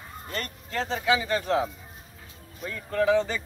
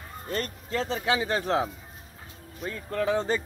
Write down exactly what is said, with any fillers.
এই কেসের কানি দেখলাম ওই ইট কোলাটাও দেখ